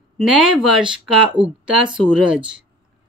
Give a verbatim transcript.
नए वर्ष का उगता सूरज।